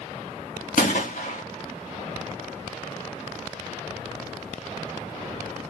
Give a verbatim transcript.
(no speech)